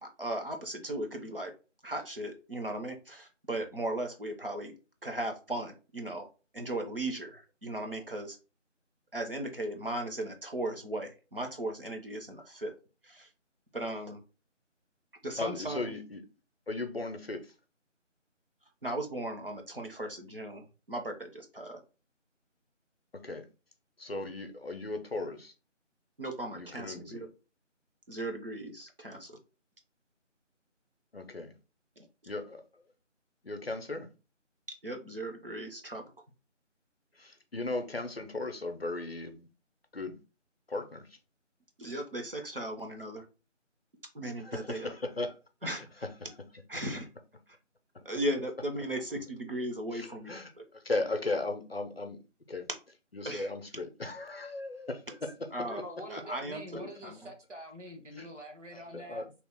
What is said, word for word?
uh, opposite too. It could be like hot shit, you know what I mean? But more or less, we probably could have fun, you know, enjoy leisure, you know what I mean? Because as indicated, mine is in a Taurus way. My Taurus energy is in the fifth. But um, the sun. Oh, so you, you, oh, you're born the fifth. No, I was born on the twenty-first of June. My birthday just passed. Okay, so you are you a Taurus? Nope, I'm a you Cancer. Zero, zero degrees, Cancer. Okay, you're you're Cancer. Yep, zero degrees, tropical. You know, Cancer and Taurus are very good partners. Yep, they sextile one another, meaning that they. Uh, yeah, that, that means they sixty degrees away from you. Okay, okay, I'm, I'm, I'm okay. You say I'm straight. uh, what does that I mean? What does a sextile mean? Can you elaborate on that?